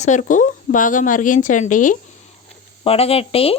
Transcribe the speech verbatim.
వరకు బాగా మరిగించండి. వడగట్టి